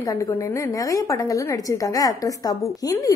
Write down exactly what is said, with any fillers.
கண்டுகொண்டேன்னு நிறைய படங்கள்ல நடிச்சிருக்காங்க ஆக்ட்ரஸ் தபு. ஹிந்தி